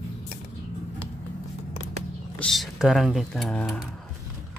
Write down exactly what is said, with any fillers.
Sekarang kita